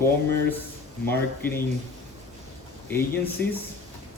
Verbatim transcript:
commerce marketing agencies